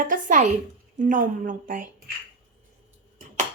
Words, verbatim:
แล้วก็ใส่นมลงไป